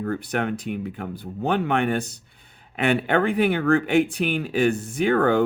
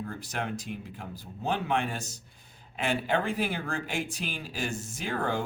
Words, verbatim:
group seventeen becomes one minus, and everything in group eighteen is zero.